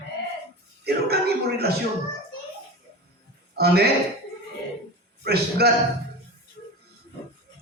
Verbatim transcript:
Tinunan mo relasyon. Amen? Praise God.